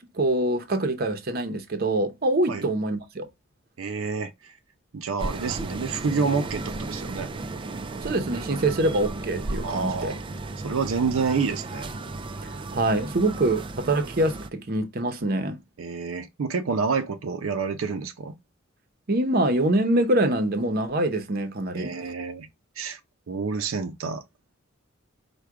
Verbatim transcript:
こう、深く理解はしてないんですけど、まあ、多はい。いと思いますよ。ええ、じゃああれですね。で、副業も OK ってことですよね。そうですね、申請すれば OK っていう感じああ、で。それは全然いいですね。はい。すごく働きやすくて気に入ってますね。ええ、もう結構長いことやられてるんですか？今よねんめぐらいなんで、もう長いですね、かなえり。え、コールセンター。